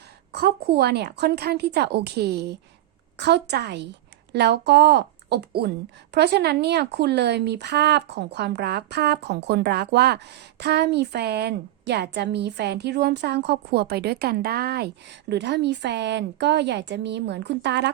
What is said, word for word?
ครอบครัวเนี่ยค่อนข้างที่จะโอเคเข้าใจแล้วก็อบอุ่นเพราะฉะนั้นเนี่ยคุณเลยมีภาพของความรักภาพของคนรักว่าถ้ามีแฟนอยากจะมีแฟนที่ร่วมสร้างครอบครัวไปด้วยกันได้หรือถ้ามีแฟนก็อยากจะมีเหมือนคุณตารัก